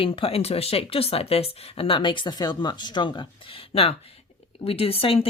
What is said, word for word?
being put into a shape just like this, and that makes the field much stronger. Now, we do the same thing